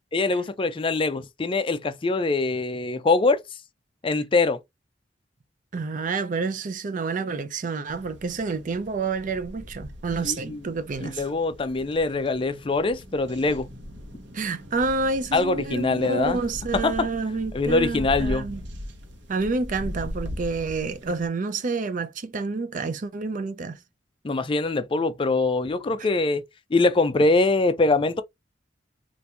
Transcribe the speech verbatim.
ella le gusta coleccionar Legos. Tiene el castillo de Hogwarts entero. Ah, pero eso es una buena colección, ¿ah? Porque eso en el tiempo va a valer mucho. O no sé, Sí. ¿tú qué Y opinas? luego también le regalé flores, pero de Lego. Ay, Algo son original, ¿verdad? hermosas, me Bien original yo. encantan. A mí me encanta porque, o sea, no se marchitan nunca y son bien bonitas. Nomás se llenan de polvo, pero yo creo que... Y le compré pegamento.